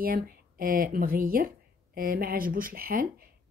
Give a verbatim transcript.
ايام آه مغير، آه ما عجبوش الحال،